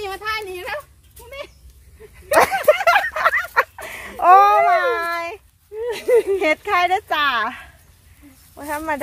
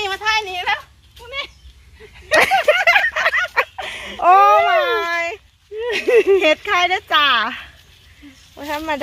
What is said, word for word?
นี่มาท่ายนี่แล้วโอ้ my เห็ดใครได้จ่าว่าทำมา